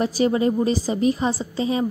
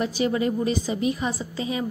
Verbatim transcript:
बच्चे बड़े बूढ़े सभी खा सकते हैं।